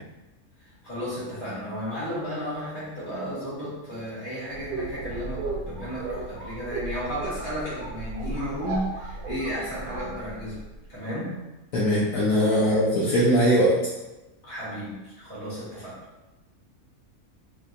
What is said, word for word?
خلاص اتفقنا. هو يا معلم بقى، لو انا احتجت بقى اظبط آه، اي حاجه هناك هكلمك، بما انك رحت قبل كده يعني، او هبقى اسالك لما يديني معلومه ايه احسن حاجه اقدر احجزها. تمام. تمام، انا في الخدمة اي وقت. حبيبي خلاص اتفقنا.